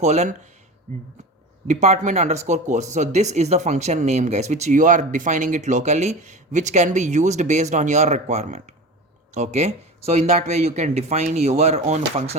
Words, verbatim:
colon department underscore course. So this is the function name, guys, which you are defining it locally, which can be used based on your requirement. Okay, so in that way you can define your own function